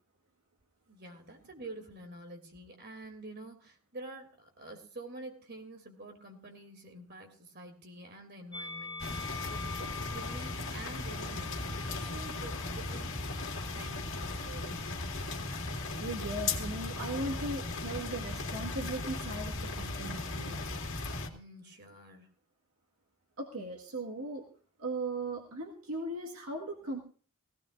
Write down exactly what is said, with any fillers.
Yeah, that's a beautiful analogy. And you know, there are uh, so many things about companies impact society and the environment, both positively and negatively. So, what do you think affect us more in this? I guess, you know, I want to know the responsibility side of the customer. Mm, sure. Okay, so uh, I'm curious, how do com-